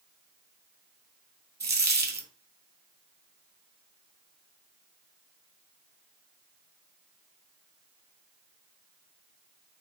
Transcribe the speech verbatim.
(no speech)